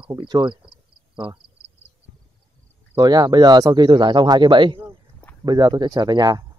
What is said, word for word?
không bị trôi. Rồi. Rồi nhá, bây giờ sau khi tôi giải xong hai cái bẫy, bây giờ tôi sẽ trở về nhà